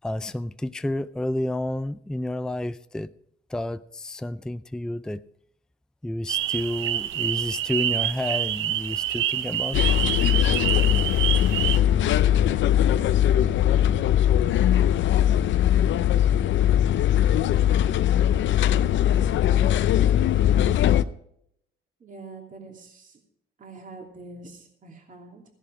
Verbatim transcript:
uh, some teacher early on in your life that taught something to you that you still is still in your head and you still think about? Là, une fois qu'on a passé le pont là, tu fermes sur le... Yeah, that is, I had this, I had